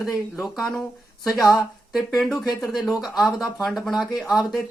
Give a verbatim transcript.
ਦੇ ਲੋਕਾਂ ਨੂੰ ਸੁਝਾਅ ਤੇ ਪਿੰਡੂ ਖੇਤਰ ਦੇ ਲੋਕ ਆਪ ਦਾ ਫੰਡ ਬਣਾ ਕੇ ਆਪ ਦੇ